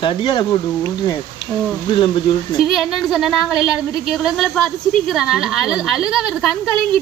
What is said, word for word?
தடியால போட்டு உருட்டினேன் இப்படி நம்ம சொல்லிட்டேன். சரி என்னன்னு சொன்னா நாங்கள் எல்லாரும் வீட்டுக்குள்ள எங்களை பார்த்து சிரிக்கிறான். அழுக வருது, கண் கலங்கி